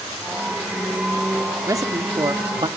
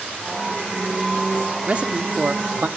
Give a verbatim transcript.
Recipe for